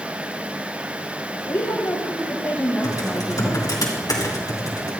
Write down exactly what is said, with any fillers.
We have not participated in that.